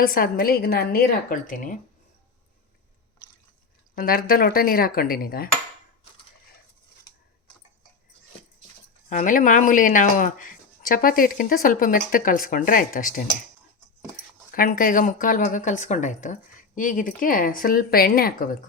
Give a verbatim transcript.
ಕಲಸಾದ್ಮೇಲೆ ಈಗ ನಾನು ನೀರು ಹಾಕ್ಕೊಳ್ತೀನಿ. ಒಂದು ಅರ್ಧ ಲೋಟ ನೀರು ಹಾಕ್ಕೊಂಡಿನಿ ಈಗ. ಆಮೇಲೆ ಮಾಮೂಲಿ ನಾವು ಚಪಾತಿ ಹಿಟ್ಗಿಂತ ಸ್ವಲ್ಪ ಮೆತ್ತಗೆ ಕಲಿಸ್ಕೊಂಡ್ರೆ ಆಯಿತು ಅಷ್ಟೇ. ಕಣ್ಕ ಈಗ ಮುಕ್ಕಾಲು ಭಾಗ ಕಲಿಸ್ಕೊಂಡಾಯ್ತು. ಈಗ ಇದಕ್ಕೆ ಸ್ವಲ್ಪ ಎಣ್ಣೆ ಹಾಕ್ಕೋಬೇಕು.